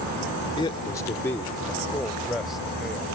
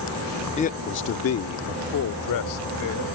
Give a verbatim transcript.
It is to be a full dress affair.